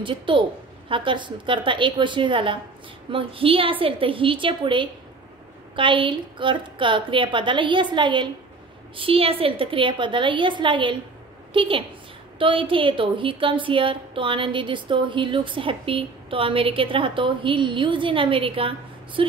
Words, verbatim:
म्हणजे तो हा कर करता एक वचनी झाला। मग ही असेल तर हीच्या पुढे काय येईल, कर क्रियापदाला यस लागेल। शी असेल तर क्रियापदाला यस लागेल। ठीक आहे, तो इथे येतो, ही कम्स हिअर, तो आनंदी दिसतो। ही लुक्स हॅप्पी, तो अमेरिकेत राहतो। ही लिव्ज इन अमेरिका,